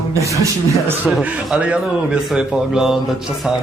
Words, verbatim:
Mnie to śmieszy, ale ja lubię sobie pooglądać czasami.